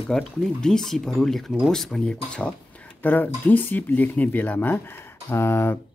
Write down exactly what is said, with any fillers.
कुनै दुई सिपहरू लेख्नुहोस् भनिएको छ। तर दुई सिप लेख्ने बेलामा